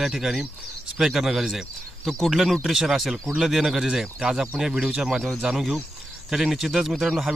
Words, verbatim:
या ठिकाणी स्प्रे करणं गरजेचं आहे. तो कुठलं न्यूट्रिशन असेल, कुठलं देणं गरजेचं आहे ते आज आपण या व्हिडिओच्या माध्यमातून जाणून घेऊ. त्यासाठी निश्चितच मित्रांनो हा